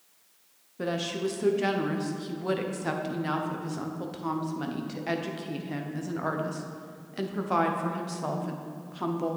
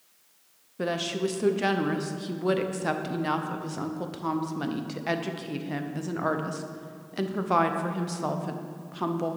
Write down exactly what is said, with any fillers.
But as she was so generous, he would accept enough of his Uncle Tom's money to educate him as an artist and provide for himself in humble